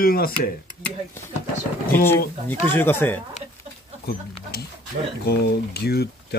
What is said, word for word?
がせこの肉汁がせこうこうギューって